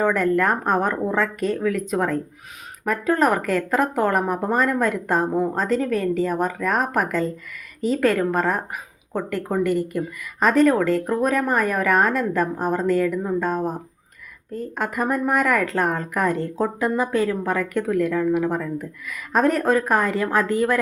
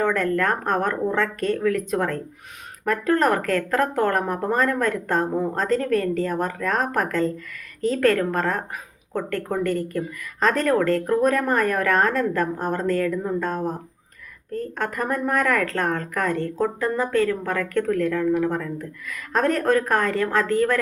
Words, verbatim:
ോടെല്ലാം അവർ ഉറക്കെ വിളിച്ചു പറയും. മറ്റുള്ളവർക്ക് എത്രത്തോളം അപമാനം വരുത്താമോ അതിനുവേണ്ടി അവർ രാപകൽ ഈ പെരുമ്പറ കൊട്ടിക്കൊണ്ടിരിക്കും. അതിലൂടെ ക്രൂരമായ ഒരാനന്ദം അവർ നേടുന്നുണ്ടാവാം. ഈ അധമന്മാരായിട്ടുള്ള ആൾക്കാർ കൊട്ടുന്ന പെരുമ്പറയ്ക്ക് തുല്യരാണെന്നാണ് പറയുന്നത്. അവർ ഒരു കാര്യം അതീവ